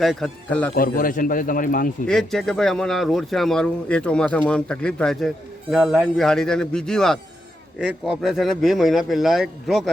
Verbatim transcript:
કઈ કલાક કોર્પોરેશન પાસે તમારી માંગ શું એ જ છે કે ભાઈ અમારા રોડ છે અમારું એ ચોમાસામાં તકલીફ થાય છે ને આ લાઈન બી હારી જાય. અને બીજી વાત એ કોર્પોરેશને બે મહિના પહેલાં એક ડ્રો